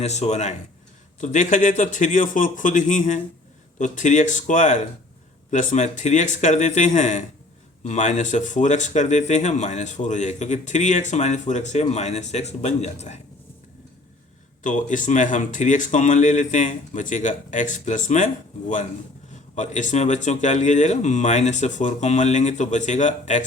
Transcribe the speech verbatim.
सो बनाए तो देखा जाए तो थ्री और फोर खुद ही हैं, तो थ्री एक्स स्क्वायर प्लस में थ्री एक्स कर देते हैं माइनस फोर एक्स कर देते हैं, माइनस फोर हो जाएगा क्योंकि three x minus four x से माइनस एक्स बन जाता है। तो इसमें हम थ्री एक्स कॉमन ले लेते हैं, बचेगा एक्स प्लस में वन, और इसमें बच्चों क्या लिया जाएगा माइनस फोर कॉमन लेंगे तो बचेगा एक्स